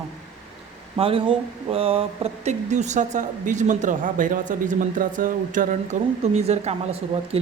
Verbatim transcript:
माऊली हो, प्रत्येक दिवसाचा बीजमंत्र हा भैरवाचा बीजमंत्राचं उच्चारण करून तुम्ही जर कामाला सुरुवात केली